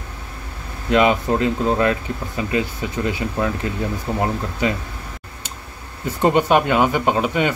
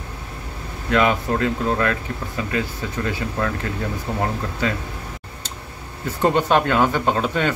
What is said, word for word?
या sodium chloride की percentage saturation point के लिए हम इसको मालूम करते हैं। इसको बस आप यहाँ से पकड़ते हैं